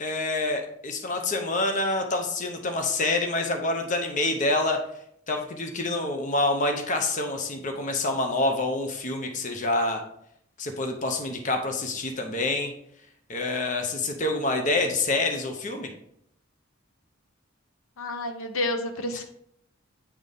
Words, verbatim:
É, esse final de semana eu tava assistindo até uma série, mas agora eu desanimei dela. Tava querendo querendo uma, uma indicação, assim, pra eu começar uma nova ou um filme que você já, que você pode, possa me indicar pra assistir também. É, você você tem alguma ideia de séries ou filme? Ai, meu Deus, eu preciso.